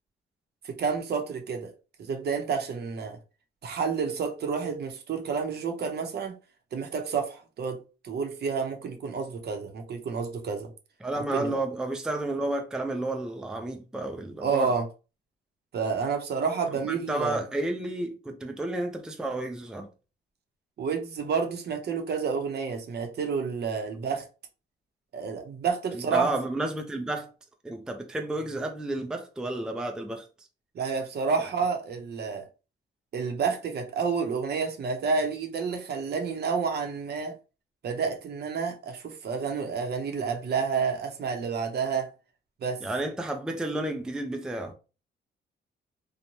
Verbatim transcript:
في كام سطر كده، تبدأ انت عشان تحلل سطر واحد من سطور كلام الجوكر مثلا، انت محتاج صفحة تقعد تقول فيها ممكن يكون قصده كذا، ممكن يكون قصده كذا، لا ما اللي ممكن. هو هو بيستخدم اللي هو بقى الكلام اللي هو العميق بقى واللي هو. اه، فانا بصراحة طب ما انت بميل. بقى قايل لي، كنت بتقول لي ان انت بتسمع ويجز صح؟ ويجز برضو سمعت له كذا اغنية، سمعت له ال- البخت. البخت انت بصراحة. اه بمناسبة البخت، انت بتحب ويجز قبل البخت ولا بعد البخت؟ لا، هي بصراحة ال- البخت كانت أول أغنية سمعتها ليه، ده اللي خلاني نوعا ما بدأت إن أنا أشوف أغاني أغاني اللي قبلها، أسمع اللي بعدها. بس يعني انت حبيت اللون الجديد بتاعه؟